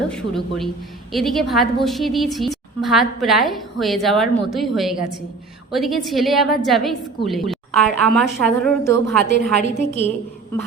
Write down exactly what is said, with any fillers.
শুরু করি। এদিকে ভাত বসিয়ে দিয়েছি, ভাত প্রায় হয়ে যাওয়ার মতোই হয়ে গেছে। ওদিকে ছেলে আবার যাবে স্কুলে, আর আমার সাধারণত ভাতের হাঁড়ি থেকে